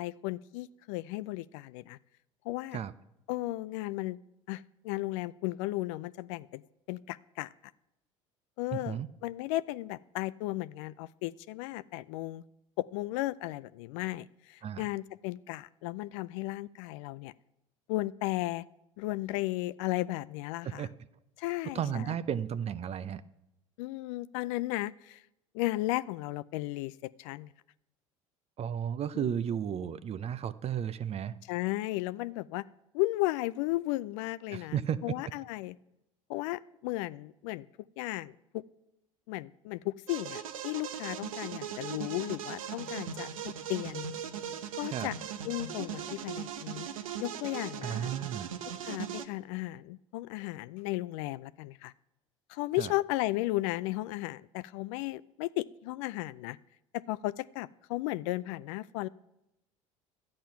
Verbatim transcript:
คนที่เคยให้บริการเลยนะ เพราะว่า ครับ เออ งานมัน อะ งานโรงแรมคุณก็รู้เนาะ มันจะแบ่งเป็น เป็นกะ ๆ อะ เออ อือฮึ มันไม่ได้เป็นแบบตายตัวเหมือนงานออฟฟิศ ใช่ไหม แปด โมง หก โมงเลิก อะไรแบบนี้ ไม่ องา านจะเป็นกะ แล้วมันทำให้ร่างกายเราเนี่ยรวนแปร รวนเร อะไรแบบเนี้ยล่ะค่ะ ใแล้วตอนชนั้่ นได้ๆ เป็นตำแหน่งอะไรครับ? อืม ตอนนั้นนะ งานแรกของเรา เราเป็นรีเซปชันค่ะ อ๋อ ก็คืออยู่ อยู่หน้าเคาน์เตอร์ใช่ไหม? ใช่ แล้วมันแบบว่าวุ่นวายวื้อวึงมากเลยนะ เพราะว่าอะไร เพราะว่าเหมือน เหมือนทุกอย่าง ทุก เหมือน เหมือนทุกสิ่งอะที่ลูกค้าต้องการอยากจะรู้ หรือว่าต้องการจะติเตียน ก็จครับ ะพุ่งตรงมาที่แผนกนี้ ยกตัวอย่างอนะ า ลูกค้าไปทานอาหาร ห้องอาหารในโรงแรมแล้วกันค่ะ เขาไมค่รชัอบ อะไรไม่รู้นะในห้องอาหาร แต่เขาไม่ ไม่ติที่ห้องอาหารนะ แต่พอเขาจะกลับ เขาเหมือนเดินผ่านหน้าฟอน